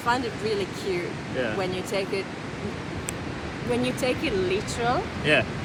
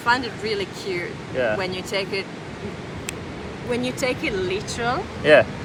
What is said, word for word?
I find it really cute yeah. when you take it when you take it literal. Yeah.